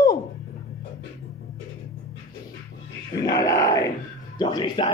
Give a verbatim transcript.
Ich bin allein, doch nicht allein.